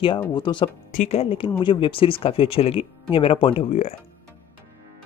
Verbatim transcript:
किया वो तो सब ठीक है, लेकिन मुझे वेब सीरीज़ काफ़ी अच्छी लगी। ये मेरा पॉइंट ऑफ व्यू है।